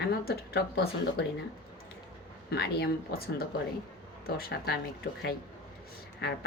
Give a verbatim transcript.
আমি অতটা টক পছন্দ করি না, মারিয়াম পছন্দ করে, তো ওর সাথে আমি একটু খাই। আর